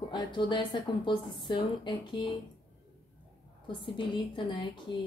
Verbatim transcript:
toda essa composição é que possibilita, né, que